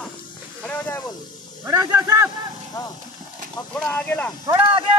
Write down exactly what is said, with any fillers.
खड़े हो जाए बोलो। खड़े हो जाओ साहब। हाँ अब थोड़ा आगे ला, थोड़ा आगे।